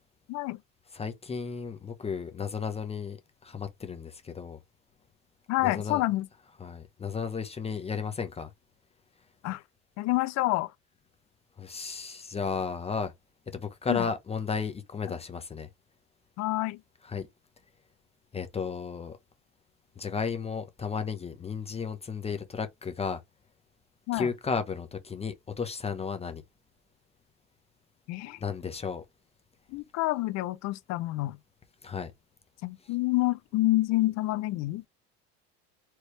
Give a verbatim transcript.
はい。最近僕、なぞなぞにハマってるんですけど、なはい。ぞな、はい、そうなんです。なぞなぞ一緒にやりませんか？あ、やりましょよし、じゃあ、えっと、僕かう。はい。ら問題いっこめ出しますね。はい。はい。えっと、じゃがいも、玉ねぎ、人参を積んでいるトラックが急はい。カーブの時に落としたのは何え、なんでしょカーブで落としたもの。う？はい。じゃがいも、人参、玉ねぎ。